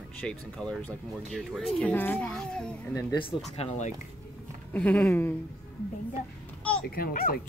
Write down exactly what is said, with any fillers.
shapes and colors, like more geared towards kids. Mm-hmm. And then this looks kind of like, it kind of looks like